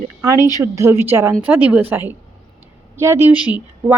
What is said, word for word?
आणि शुद्ध विचारांचा दिवस आहे. या दिवशी